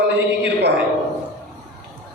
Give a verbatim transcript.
की कृपा है।